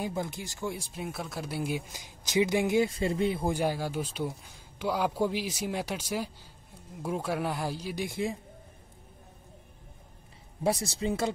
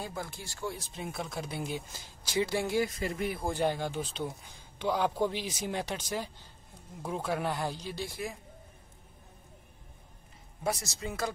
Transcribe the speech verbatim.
बल्कि इसको स्प्रिंकल कर देंगे, छीट देंगे, फिर भी हो जाएगा दोस्तों। तो आपको भी इसी मेथड से ग्रो करना है। ये देखिए, बस स्प्रिंकल